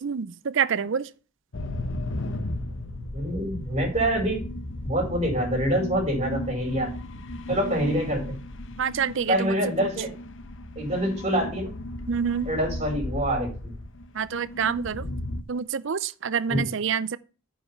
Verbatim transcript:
तो क्या करें बोल। हम्म, मैं तो यार अभी बहुत वो देख रहा था, रिडल्स बहुत देख रहा था, पहेलियाँ। चलो पहेलियाँ करते हैं। हाँ चल ठीक है, पर तो मेरे मुझसे अंदर से पूछ। एकदम से चुल आती है हम्म हम्म। ना, रिडल्स वाली वो आ रही थी। हाँ तो एक काम करो, तो मुझसे पूछ, अगर मैंने हम्म, सही आंसर